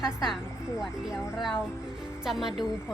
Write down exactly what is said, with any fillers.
ค่ะสามขวดเดี๋ยวเราจะมาดูผล